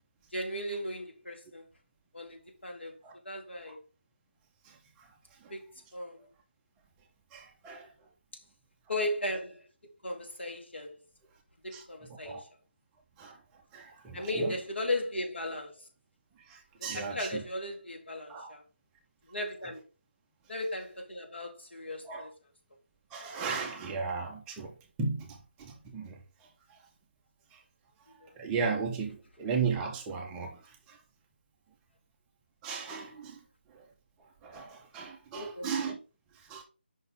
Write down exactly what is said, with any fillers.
genuinely knowing the person on a deeper level. So that's why I picked um going um deep conversations, deep conversation. I mean, there Okay. should always be a balance. There- I feel Yeah, like there true. should always be a balance. Sha. Not every time, not every time talking about serious things and stuff. Yeah, true. Yeah, okay. Let me ask one more. Mm-mm.